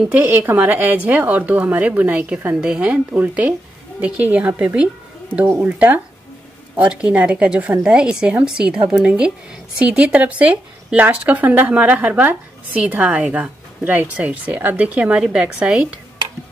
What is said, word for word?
थे, एक हमारा एज है और दो हमारे बुनाई के फंदे हैं उल्टे। देखिए यहाँ पे भी दो उल्टा और किनारे का जो फंदा है इसे हम सीधा बुनेंगे। सीधी तरफ से लास्ट का फंदा हमारा हर बार सीधा आएगा राइट साइड से। अब देखिए हमारी बैक साइड,